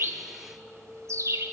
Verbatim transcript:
(no speech)